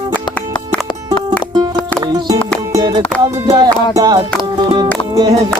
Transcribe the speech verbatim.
সেই সিন্ধুকের কবজায় আটা চতুর্দিকে